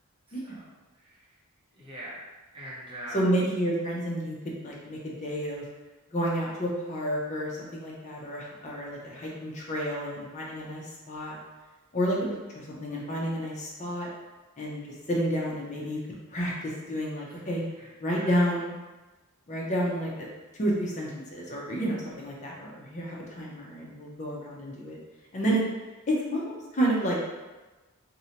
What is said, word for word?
So maybe your friends and you could, like, make a day of going out to a park or something like that, or a h or like a hiking trail and finding a nice spot, or like a beach or something and finding a nice spot and just sitting down and maybe you could practice doing like, "Okay, write down write down like, uh, two or three sentences," or, you know, something like that, or, "Here, have a timer and we'll go around and do it." And then it it's almost kind of like